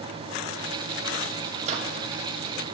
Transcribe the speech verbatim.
(no speech)